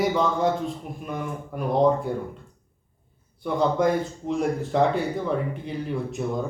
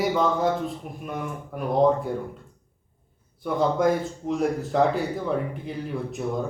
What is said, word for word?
బాగా చూసుకుంటున్నాను అని ఓవర్ కేర్ ఉంటుంది. సో ఒక అబ్బాయి స్కూల్ దగ్గర స్టార్ట్ అయితే వాడి ఇంటికి వెళ్ళి వచ్చేవారు